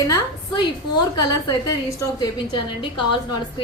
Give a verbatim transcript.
So ఈ four colours అయితే restock చేయించానండి. కావాల్సిన వాళ్ళు